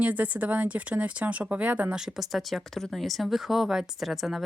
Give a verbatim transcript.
Niezdecydowane dziewczyny wciąż opowiada naszej postaci, jak trudno jest ją wychować, zdradza nawet